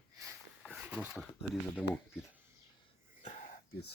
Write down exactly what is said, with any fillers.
Просто різати дамо під, під